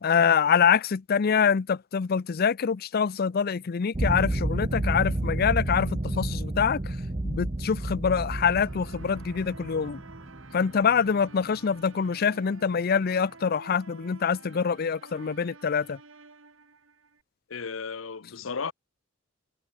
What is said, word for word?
آه على عكس التانية، انت بتفضل تذاكر وبتشتغل صيدلي اكلينيكي، عارف شغلتك، عارف مجالك، عارف التخصص بتاعك، بتشوف خبرة حالات وخبرات جديدة كل يوم. فانت بعد ما اتناقشنا في ده كله، شايف ان انت ميال لايه اكتر، او حابب ان انت عايز تجرب ايه اكتر ما بين التلاتة؟ آه، بصراحة